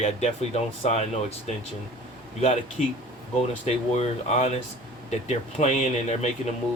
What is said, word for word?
I definitely don't sign no extension. You got to keep Golden State Warriors honest that they're playing and they're making a move.